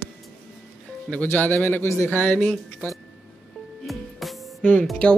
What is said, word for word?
देखो ज़्यादा मैंने कुछ दिखाया नहीं पर हम्म क्या